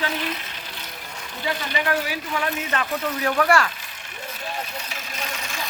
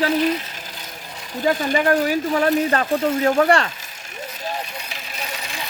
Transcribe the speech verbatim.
उद्या संध्याकाळी होईल, तुम्हाला मी दाखवतो व्हिडिओ. बघा